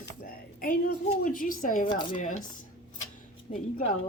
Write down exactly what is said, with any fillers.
Aiden, what would you say about this? That you got a